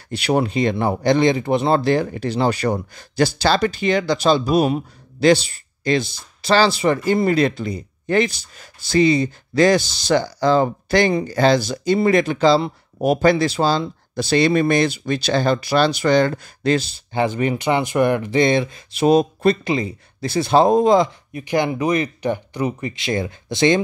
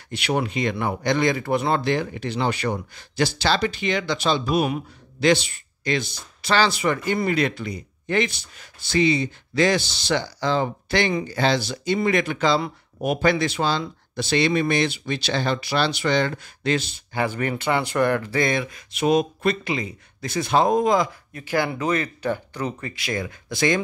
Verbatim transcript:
is shown here now. Earlier it was not there, it is now shown. Just tap it here, that's all, boom, this is transferred immediately. Yes, see, this uh, thing has immediately come. Open this one, the same image which I have transferred, this has been transferred there so quickly. This is how uh, you can do it uh, through Quick Share. The same